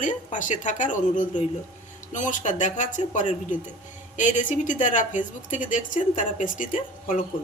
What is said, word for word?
পাশে থাকার অনুরোধ রইল। নমস্কার, দেখা হচ্ছে পরের ভিডিওতে। এই রেসিপিটি যারা ফেসবুক থেকে দেখছেন তারা পেজটিতে ফলো করুন।